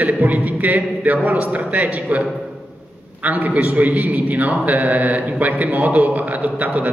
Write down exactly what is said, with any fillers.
delle politiche, del ruolo strategico, anche con i suoi limiti, no? eh, in qualche modo adottato da